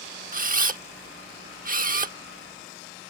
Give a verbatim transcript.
(no speech)